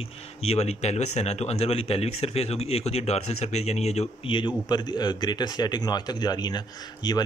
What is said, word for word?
ये वाली पेल्विस है ना, तो अंदर वाली पेल्विक सरफेस होगी, एक होती है डॉर्सल सरफेस, यानी ये जो ये जो ऊपर ग्रेटर स्टैटिक नॉच तक जा रही है ना, ये वाली